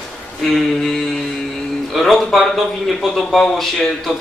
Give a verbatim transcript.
Hmm, Rothbardowi nie podobało się to